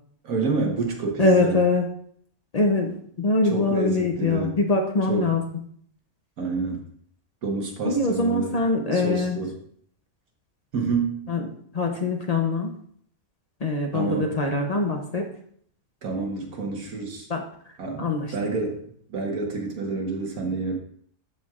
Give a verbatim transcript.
Öyle mi? Buçko Evet, pizza. evet. Evet, Çok galiba öyleydi lezzetli ya. ya. Bir bakmam Çok. lazım. Aynen. Domuz İyi o zaman pastırmalı, sen e, soslu. Hı hı. sen tatilini planla. E, bana da Tamam. detaylardan bahset. Tamamdır, konuşuruz. Ben, Ha, anlaştık. Belgrad, Belgrad'a gitmeden önce de seninle yine